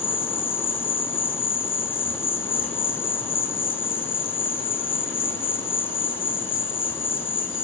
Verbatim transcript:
(no speech)